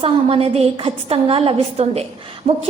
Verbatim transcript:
ప్రోత్సాహం అనేది ఖచ్చితంగా లభిస్తుంది. ముఖ్య